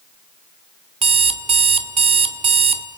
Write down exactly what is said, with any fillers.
(no speech)